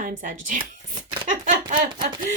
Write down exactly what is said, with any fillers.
I'm Sagittarius.